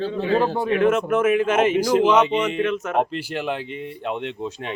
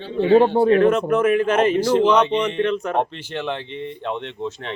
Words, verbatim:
ಯಡಿಯೂರಪ್ಪನವರು ಹೇಳಿದ್ದಾರೆ, ಇನ್ನೂ ಊಹಾಪೋಹ ಅಂತಿರಲ್ಲ ಸರ್. ಅಫಿಷಿಯಲ್ ಆಗಿ ಯಾವುದೇ ಘೋಷಣೆ